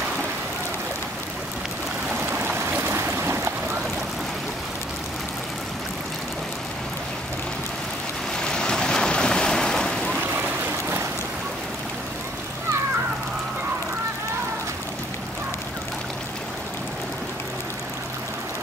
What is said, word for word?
(no speech)